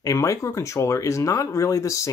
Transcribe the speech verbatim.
A microcontroller is not really the same